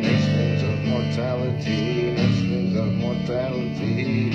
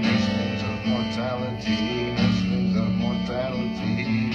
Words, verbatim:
nestlings of mortality, nestlings of mortality.